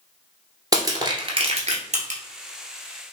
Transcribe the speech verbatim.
(no speech)